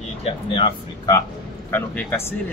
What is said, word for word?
y'Afrika kano ke kaseera